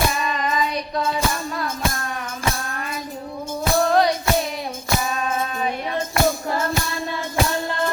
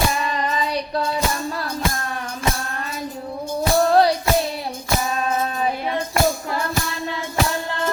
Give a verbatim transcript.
થાય કર્મમાં માંડવું હોય તેમ થાય સુખમાં